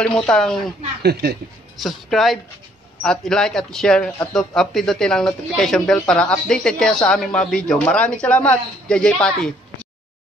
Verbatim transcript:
Kalimutang subscribe at i-like at share at updatein ang notification bell para updated kayo sa aming mga video. Maraming salamat, J J Patty.